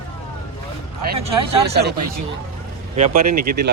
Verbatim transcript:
साडेतीनशे साडेतीनशे व्यापाऱ्यांनी किती